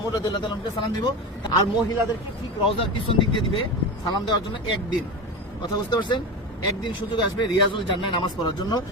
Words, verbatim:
সালাম দিব আর মহিলাদেরকে ঠিক রওজার পিছন দিক দিয়ে দিবে সালাম দেওয়ার জন্য। একদিন কথা বুঝতে পারছেন, একদিন সুযোগ আসবে রিয়াজুল জান্নায় নামাজ পড়ার জন্য।